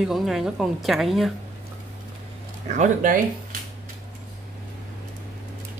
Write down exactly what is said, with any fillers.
Con này nó còn chạy nha. Ảo được đây.